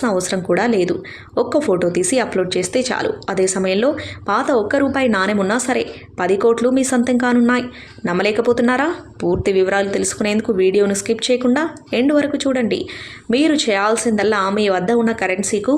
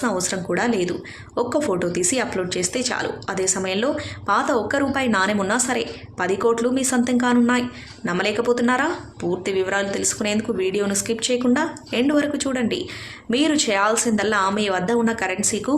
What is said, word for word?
అవసరం కూడా లేదు. ఒక్క ఫోటో తీసి అప్లోడ్ చేస్తే చాలు. అదే సమయంలో పాత ఒక్క రూపాయి నాణెం ఉన్నా సరే పది కోట్లు మీ సొంతం కానున్నాయి. నమ్మలేకపోతున్నారా? పూర్తి వివరాలు తెలుసుకునేందుకు వీడియోను స్కిప్ చేయకుండా ఎండ్ వరకు చూడండి. మీరు చేయాల్సిందల్లా మీ వద్ద ఉన్న కరెన్సీకు